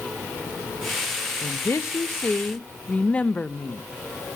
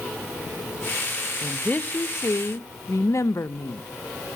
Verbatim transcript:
And this you see, remember me.